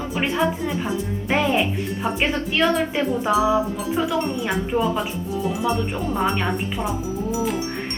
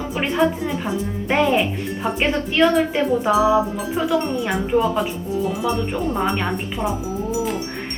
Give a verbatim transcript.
우리 사진을 봤는데 밖에서 뛰어놀 때보다 뭔가 표정이 안 좋아가지고 엄마도 조금 마음이 안 좋더라고.